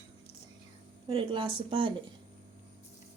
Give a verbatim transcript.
ഒരു ഗ്ലാസ് പാല്,